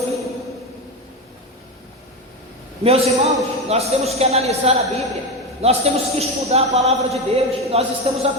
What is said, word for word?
fim. Meus irmãos, nós temos que analisar a Bíblia, nós temos que estudar a palavra de Deus, nós estamos